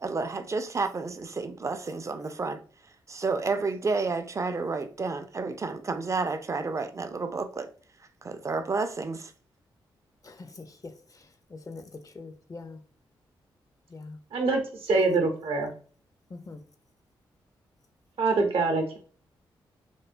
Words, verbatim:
It just happens to say blessings on the front. So every day I try to write down, every time it comes out, I try to write in that little booklet, because there are blessings. Yeah. Isn't it the truth? Yeah. Yeah. I'd like to say a little prayer. Mm-hmm. Father God, I